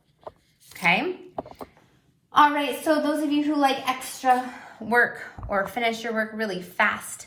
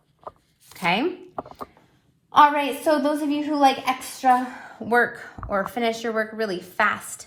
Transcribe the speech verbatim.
Okay. All right, so those of you who like extra work or finish your work really fast,